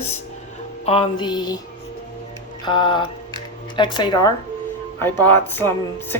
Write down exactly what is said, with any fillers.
on the uh, X eight R. I bought some six